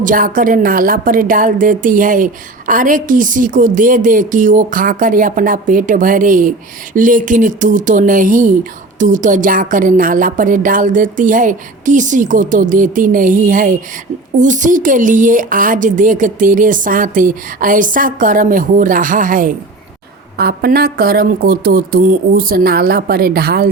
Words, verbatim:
जाकर नाला पर डाल देती है। अरे किसी को दे दे कि वो खाकर अपना पेट भरे, लेकिन तू तो नहीं, तू तो जाकर नाला पर डाल देती है, किसी को तो देती नहीं है। उसी के लिए आज देख तेरे साथ ऐसा कर्म हो रहा है। अपना कर्म को तो तू उस नाला पर ढाल